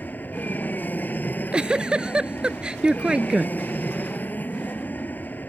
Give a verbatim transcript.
You're quite good.